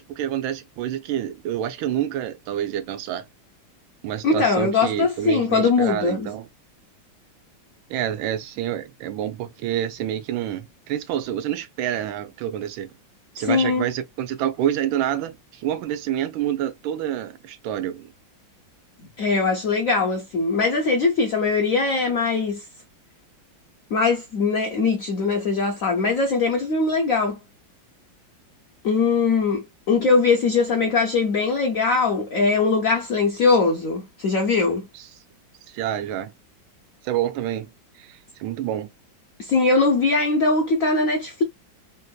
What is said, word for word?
Porque acontece coisa que eu acho que eu nunca talvez ia pensar. Uma Então, situação eu gosto que foi meio assim, quando inesperada, muda. então. É, é assim, é bom porque você meio que não. Que nem você falou, você não espera aquilo acontecer. Você vai achar que vai Sim, acontecer tal coisa, aí do nada, um acontecimento muda toda a história. é, eu acho legal, assim. Mas assim, é difícil, a maioria é mais, mais né, nítido, né? Você já sabe. Mas assim, tem muito filme legal. Um, um que eu vi esses dias também que eu achei bem legal é Um Lugar Silencioso. Você já viu? Já, já. Isso é bom também. Isso é muito bom. Sim, eu não vi ainda o que tá na Netflix.